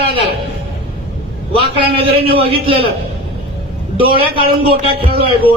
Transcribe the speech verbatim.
वाकड्या नजरेने बघितलेलं, डोळे काढून गोट्या खेळलोय.